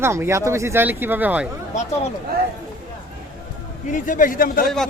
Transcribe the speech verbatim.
দাম এত বেশি চাইলে কিভাবে হয়? বাচ্চা ভালো কি নিচে বেশি দামে তাহলে